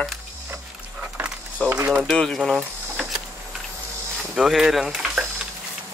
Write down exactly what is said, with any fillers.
So what we're gonna do is we're gonna go ahead and